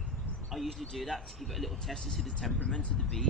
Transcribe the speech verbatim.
I usually do that to give it a little test to see the temperament of the bee.